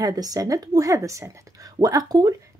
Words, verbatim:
هذا السند وهذا السند، وأقول